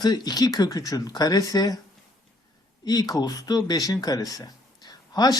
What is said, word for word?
iki kök üçün karesi equals to beşin karesi. H